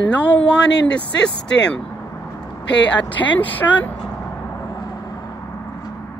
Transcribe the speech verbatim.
No one in the system pay attention